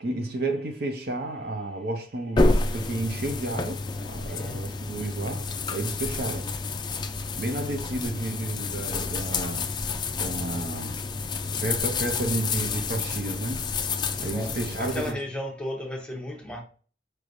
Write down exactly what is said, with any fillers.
que eles tiveram que fechar a Washington, porque encheu de água, a luz lá, aí eles fecharam. Bem na descida de, de, de, da, da, da, perto, perto ali de, de Caxias, né? Aí eles fecharam. Aquela região toda vai ser muito mais